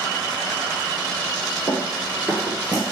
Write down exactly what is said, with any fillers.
(no speech)